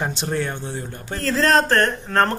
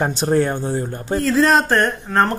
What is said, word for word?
Consider ചെയ്യാവുന്നതേ ഉള്ളൂ. അപ്പോൾ ഇതിനകത്ത് നമുക്ക്